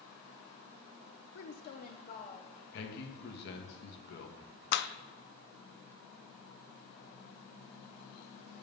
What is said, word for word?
Brimstone and Gall. Enki presents his bill.